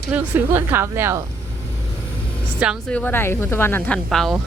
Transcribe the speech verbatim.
ลืมซื้อคนขับแล้วจำซื้อว่าใดคุณตะวันนันทันเปา